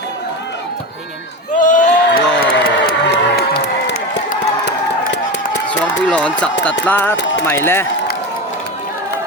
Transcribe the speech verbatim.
ช่วงพี่ร้อนจับตัดลาดใหม่แล้ว